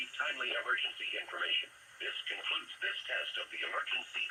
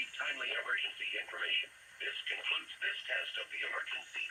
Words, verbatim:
Timely emergency information. This concludes this test of the emergency